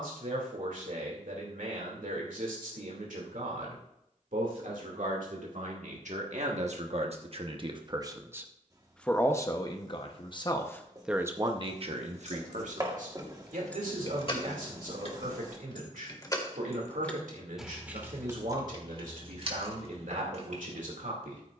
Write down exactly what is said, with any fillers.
must therefore say that in man there exists the image of God, both as regards the divine nature and as regards the Trinity of persons. For also in God himself there is one nature in three persons. Yet this is of the essence of a perfect image. For in a perfect image nothing is wanting that is to be found in that of which it is a copy.